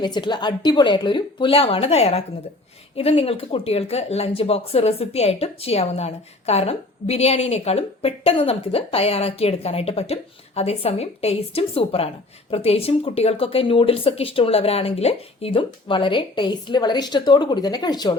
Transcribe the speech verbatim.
വെച്ചിട്ടുള്ള അടിപൊളിയായിട്ടുള്ള ഒരു പുലാവാണ് തയ്യാറാക്കുന്നത്. ഇത് നിങ്ങൾക്ക് കുട്ടികൾക്ക് ലഞ്ച് ബോക്സ് റെസിപ്പി ആയിട്ടും ചെയ്യാവുന്നതാണ്. കാരണം ബിരിയാണിനേക്കാളും പെട്ടെന്ന് നമുക്കിത് തയ്യാറാക്കി എടുക്കാനായിട്ട് പറ്റും. അതേസമയം ടേസ്റ്റും സൂപ്പറാണ്. പ്രത്യേകിച്ചും കുട്ടികൾക്കൊക്കെ നൂഡിൽസ് ഒക്കെ ഇഷ്ടമുള്ളവരാണെങ്കിൽ ഇതും വളരെ ടേസ്റ്റിൽ വളരെ ഇഷ്ടത്തോടു കൂടി തന്നെ കഴിച്ചോളും.